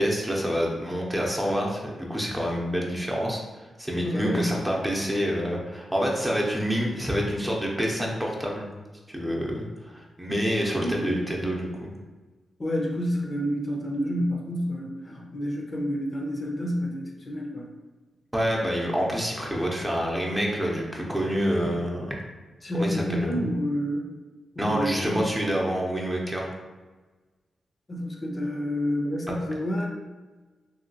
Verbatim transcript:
Est, là, ça va monter à cent vingt. Du coup, c'est quand même une belle différence. C'est mi mieux que certains P C, heu en fait, ça va être une mini ça va être une sorte de P cinq portable, si tu veux, mais sur le thème de Nintendo, du coup. Ouais, du coup, ce serait quand même limité en termes de jeux, mais par contre, heu, des jeux comme les derniers Zelda, ça va être exceptionnel, quoi. Ouais, bah, il en plus, il prévoit de faire un remake, là, du plus connu, heu, comment il Tears of the s'appelle, Kingdom heu? ou, heu, Non, ou justement celui d'avant, Wind Waker. Attends, parce que tu as, heu, Breath of the Ah. Wild